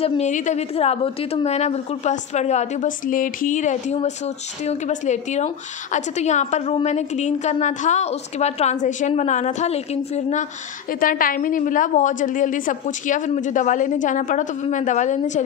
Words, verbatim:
जब मेरी तबीयत ख़राब होती है तो मैं ना बिल्कुल पस्त पड़ जाती हूँ, बस लेट ही रहती हूँ, बस सोचती हूँ कि बस लेटी रहूँ। अच्छा, तो यहाँ पर रूम मैंने क्लीन करना था, उसके बाद ट्रांसलेशन बनाना था, लेकिन फिर ना इतना टाइम ही नहीं मिला, बहुत जल्दी जल्दी सब कुछ किया। फिर मुझे दवा लेने जाना पड़ा, तो फिर मैं दवा लेने चली